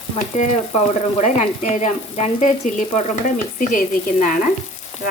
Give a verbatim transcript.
മറ്റ് പൗഡറും കൂടെ രണ്ട് രണ്ട് ചില്ലി പൗഡറും കൂടെ മിക്സ് ചെയ്തിരിക്കുന്നതാണ്.